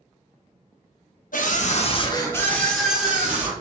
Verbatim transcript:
(no speech)